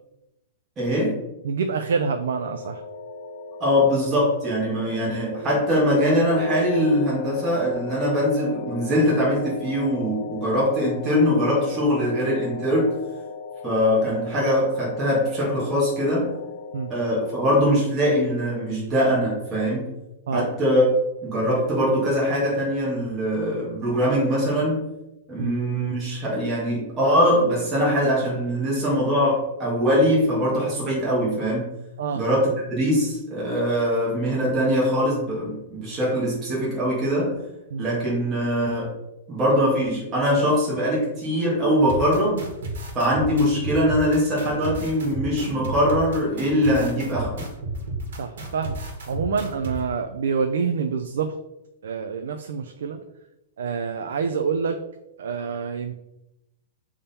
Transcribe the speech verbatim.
إيه؟ نجيب اخرها بمعنى اصح. اه بالظبط، يعني ما يعني حتى مجالي انا الحالي الهندسه، ان انا بنزل ونزلت اتعاملت فيه و- وجربت انترن وجربت شغل غير الانترن، فكان حاجه خدتها بشكل خاص كده. مم. آه، فبرضه مش تلاقي ان مش ده انا فاهم. اه. حتى جربت برضه كذا حاجه تانية، البروجرامينج مثلا. مم، مش ه- يعني اه بس انا حاسس عشان لسه الموضوع اولي، فبرضه حاسه بعيد قوي فاهم. اه. جربت تدريس، آه، مهنة تانية خالص ب- بالشكل سبيسيفيك قوي كده. مم. لكن آه، برضه ما فيش، انا شخص بقالي كتير قوي بجرب، فعندي مشكلة ان انا لسه لحد دلوقتي مش مقرر ايه اللي هنجيب اخره. صح، فاهمك. عموما انا بيواجهني بالظبط آه، نفس المشكله. آه، عايز اقول لك، آه،